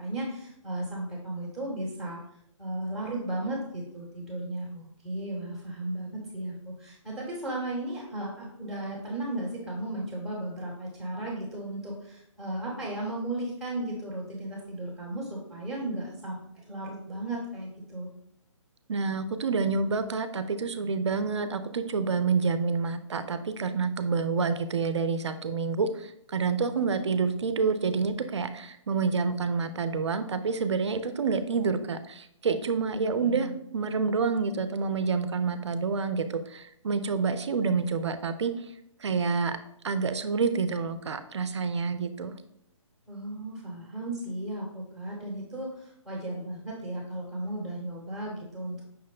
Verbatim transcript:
makanya, eee, sampai kamu itu bisa, eee, larut banget gitu tidurnya. Oke, wah paham banget sih aku. Nah tapi selama ini, eee, a udah pernah nggak sih kamu mencoba beberapa cara gitu untuk, eee, apa ya, memulihkan gitu rutinitas tidur kamu supaya nggak sampai larut banget kayak gitu? Nah, aku tuh udah nyoba Kak, tapi tuh sulit banget. Aku tuh coba menjamin mata, tapi karena kebawa gitu ya dari Sabtu Minggu, kadang tuh aku nggak tidur-tidur. Jadinya tuh kayak memejamkan mata doang, tapi sebenarnya itu tuh nggak tidur Kak. Kayak cuma ya udah merem doang gitu atau memejamkan mata doang gitu. Mencoba sih udah mencoba, tapi kayak agak sulit gitu loh Kak rasanya gitu. Oh, paham sih aku, Kak, dan itu wajar banget ya kalau kamu udah nyoba gitu untuk